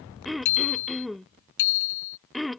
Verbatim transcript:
(no speech)